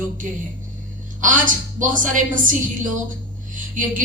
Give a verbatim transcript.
योग्य है। आज बहुत सारे मसीही लोग ये